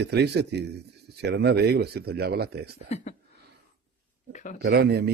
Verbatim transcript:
triste ti, c'era una regola, si tagliava la testa. Però i miei amici